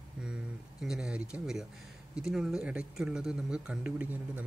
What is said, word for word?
ഇങ്ങനെ ആയിരിക്കാം വരിക. ഇതിനുള്ള ഇടയ്ക്കുള്ളത് നമുക്ക് കണ്ടുപിടിക്കാനായിട്ട്